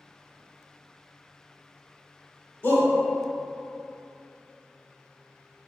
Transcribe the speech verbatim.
Oh!